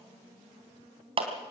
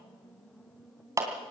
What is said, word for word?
(no speech)